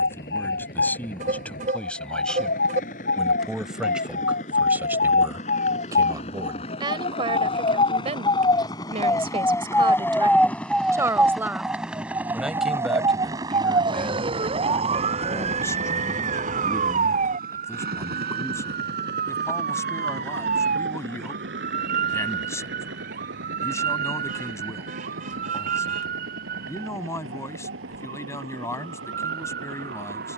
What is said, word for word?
In words, the scene which took place in my ship, when the poor French folk, for such they were, came on board. Anne inquired after Captain Benwick. Mary's face was clouded directly. Charles laughed. When I came back to the dear land of the strange, this wonderful creature, if Paul will spare our lives, we will yield. Then, said you shall know the king's will. Paul said, you know my voice. If you lay down your arms, the king will spare your lives.